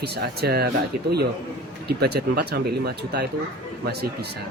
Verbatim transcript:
bisa aja kayak gitu yo, di budget empat sampai lima juta itu masih bisa.